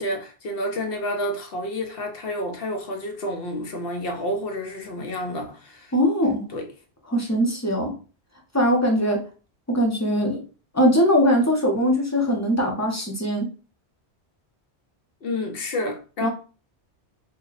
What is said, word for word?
景景德镇那边的陶艺它它有它有好几种什么窑或者是什么样的，哦，对。好神奇哦。反正我感觉，我感觉，呃，真的，我感觉做手工就是很能打发时间。嗯，是，然后